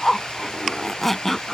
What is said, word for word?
(no speech)